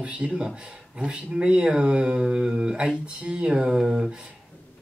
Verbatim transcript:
film. Vous filmez euh, Haïti euh,